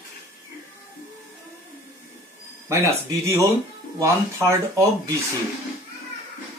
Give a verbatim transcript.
minus D D whole one third of D C